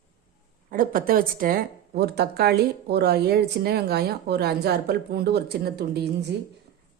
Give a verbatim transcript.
அடுப்பு பற்ற வச்சுட்டேன். ஒரு தக்காளி, ஒரு ஏழு சின்ன வெங்காயம், ஒரு அஞ்சாறு பல் பூண்டு, ஒரு சின்ன துண்டு இஞ்சி,